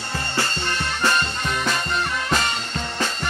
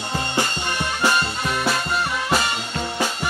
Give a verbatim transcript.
(no speech)